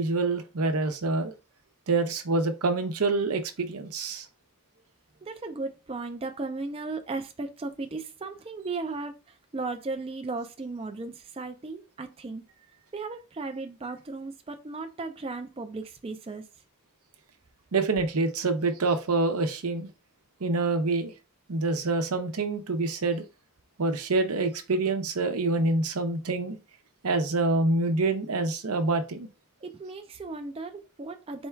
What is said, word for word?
visual, whereas uh, theirs was a commensal experience. That's a good point. The communal aspects of it is something we have largely lost in modern society, I think. We have a private bathrooms but not the grand public spaces. Definitely, it's a bit of a, a shame in a way. There's uh, something to be said for shared experience, uh, even in something as uh, mundane as uh, bathing. It makes you wonder what other